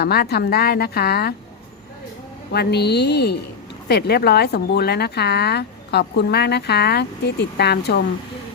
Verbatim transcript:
สามารถทำได้นะคะวันนี้เสร็จเรียบร้อยสมบูรณ์แล้วนะคะขอบคุณมากนะคะที่ติดตามชม